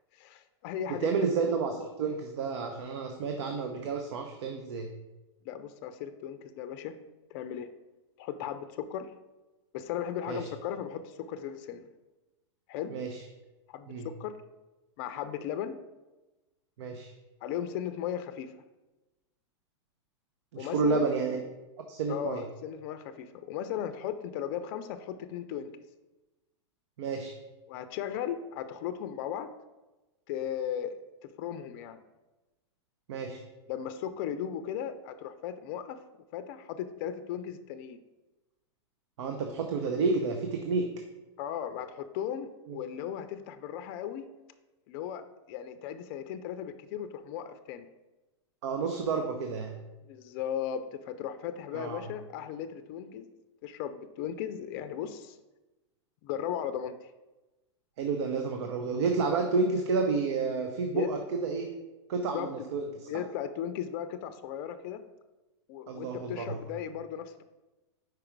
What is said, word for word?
اي حاجه بيتعمل ازاي طبعا عصير التوينكس ده؟ عشان انا سمعت عنه قبل كده بس ما اعرفش يتعمل ازاي. لا بص، عصير التوينكس ده يا باشا تعمل ايه؟ تحط حبه سكر، بس انا بحب الحاجه ماشي. مسكره فبحط السكر زياده سنه. حلو. ماشي. حبه امم. سكر مع حبه لبن، ماشي. عليهم سنه ميه خفيفه، مش كله ومثلا لبن يعني؟ حط سنة اه مية. سنه ميه خفيفه، ومثلا هتحط، انت لو جايب خمسه هتحط اتنين توينكس، ماشي. وهتشغل هتخلطهم مع بعض، ت- تفرمهم يعني. ماشي. لما السكر يدوب وكده هتروح فات موقف وفاتح حاطط التلاتة توينكس التانيين. اه انت بتحط بتدريج، ده في تكنيك. اه ما هتحطهم، مم. واللي هو هتفتح بالراحة قوي، اللي هو يعني تعد ثانيتين ثلاثة بالكتير وتروح موقف تاني. اه نص ضربة كده يعني. بالظبط، فتروح فاتح بقى يا اه. باشا احلى لتر توينكس، تشرب بالتوينكس يعني. بص، جربه على ضمانتي. حلو، ده لازم اجربه ده. ويطلع بقى التوينكس كده بي... في في بيط... بقك كده ايه، قطع من بالظبط، التوينكس صح؟ بيطلع التوينكس بقى قطع صغيرة كده، و... وانت الله الله بتشرب ده اكبر. برضه نفس